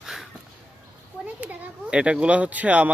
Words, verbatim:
এটা গুলা হচ্ছে আমার